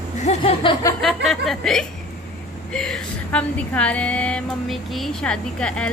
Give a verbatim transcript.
हम दिखा रहे हैं मम्मी की शादी का